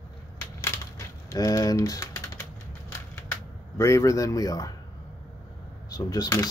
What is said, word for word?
and braver than we are. So just miss